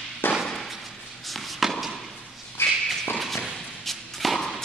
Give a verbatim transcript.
(no speech)